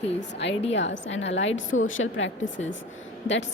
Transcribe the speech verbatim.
his ideas and allied social practices that